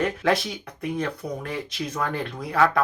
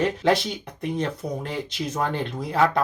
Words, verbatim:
လက်ရှိအသင်းရဲ့ဖုန်းနဲ့ခြေစွမ်းနဲ့လူရင်းအား